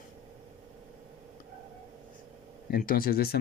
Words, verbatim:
Entonces de esta